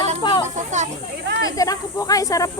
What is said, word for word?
Dito na po kayo, sarap po.